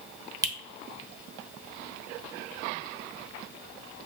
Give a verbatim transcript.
(no speech)